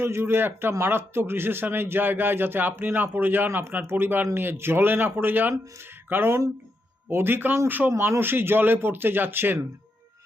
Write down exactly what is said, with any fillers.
জুড়ে একটা মারাত্মক রিসেশনের জায়গায়, যাতে আপনি না পড়ে যান, আপনার পরিবার নিয়ে জলে না পড়ে যান, কারণ অধিকাংশ মানুষই জলে পড়তে যাচ্ছেন।